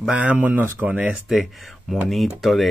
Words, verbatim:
vámonos con este monito de